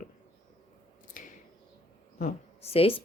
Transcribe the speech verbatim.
Ó, seis